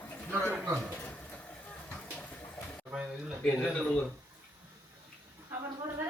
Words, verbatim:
Ini